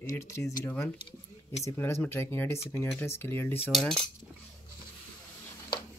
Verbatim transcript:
Eight three zero one. ये shipping address में tracking I D shipping address clearly show हो रहा है।